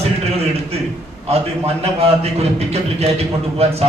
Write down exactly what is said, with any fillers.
സിലിണ്ടറുകൾ എടുത്ത് അത് മന്നഭാഗത്തേക്ക് ഒരു പിക്കപ്പിൽ കയറ്റി കൊണ്ടുപോകാൻ